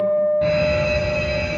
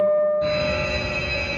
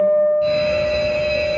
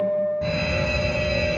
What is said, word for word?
(no speech)